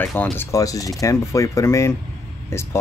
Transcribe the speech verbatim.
Icons as close as you can before you put them in. This